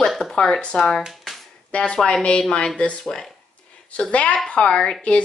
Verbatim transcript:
what the parts are. That's why I made mine this way. So that part is